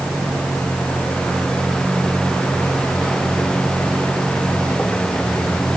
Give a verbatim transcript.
(no speech)